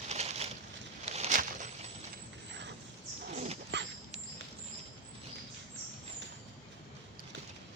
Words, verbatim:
(no speech)